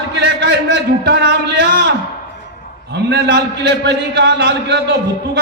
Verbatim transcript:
किले का इनने झूठा नाम लिया, हमने लाल किले पे नहीं कहा, लाल किला तो भुट्टू का